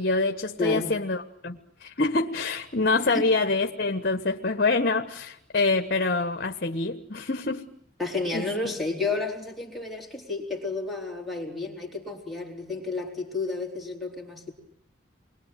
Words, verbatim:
Yo de hecho estoy Claro. haciendo otro. No sabía de este, entonces pues bueno, eh, pero a seguir. Está genial, no lo Es- sé. Yo la sensación que me da es que sí, que todo va, va a ir bien, hay que confiar. Dicen que la actitud a veces es lo que más